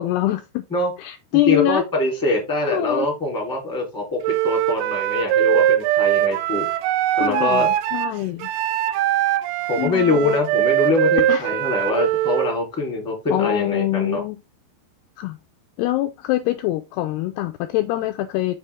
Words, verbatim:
ของเรา เนาะ จริง จริง ๆ เรานก็ะ ปฏิเสธได้แหละ แล้วเราก็คงแบบว่า เออ ขอปกปิดตัวตนหน่อย ไม่อยากให้รู้ว่าเป็นใครยังไงถูก แตใช่ ่มันก็ ใช่ ผมก็ไม่รู้นะ ผมไม่รู้เรื่องประเทศไทยเท่าไรว่า เขา เวลาเขาขึ้นเงิน เขาขึ้นอ๋อ อะไรยังไงกันเนาะ ค่ะ แล้วเคยไปถูกของต่างประเทศบ้างไหมคะ? เคย